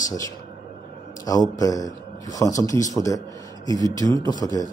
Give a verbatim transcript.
session. I hope uh, you found something useful there. If you do, don't forget,